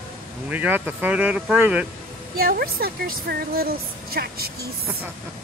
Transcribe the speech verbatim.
We got the photo to prove it. Yeah, we're suckers for little tchotchkes.